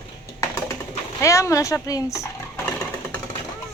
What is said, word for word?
Hayaan mo na siya, Prince.